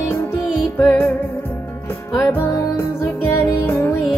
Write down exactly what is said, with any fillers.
deeper, our bonds are getting weaker.